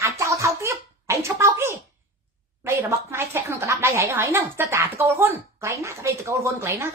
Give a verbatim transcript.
à cháu thao kiếp anh cho bao kia đây là bậc mai sẽ không có đáp đây hãy hỏi nè tất cả từ câu hôn cái nát đây từ câu hôn cái nát